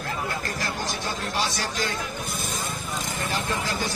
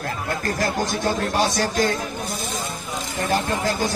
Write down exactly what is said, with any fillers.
doctor Firdausi Chaudhary बात से doctor Firdausi